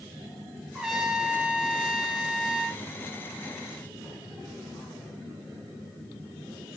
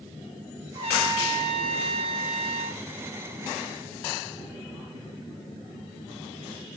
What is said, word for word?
(no speech)